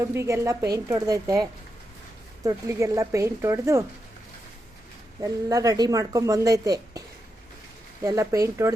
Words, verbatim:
ಗೊಂಬಿಗೆಲ್ಲ paint ಹೊಡೆದೈತೆ, ತೊಟ್ಲಿಗೆಲ್ಲ paint ಹೊಡೆದು ಎಲ್ಲ ready ಮಾಡ್ಕೊಂಡು ಬಂದೈತೆ. ಎಲ್ಲ ಪೇಂಟ್ ಹೊಡೆದು